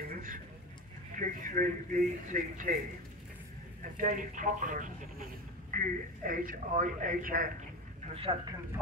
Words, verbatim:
G three B C T, and Dave Cochran, G H I H N, for second